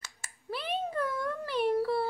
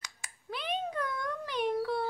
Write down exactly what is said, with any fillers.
Mango, mango.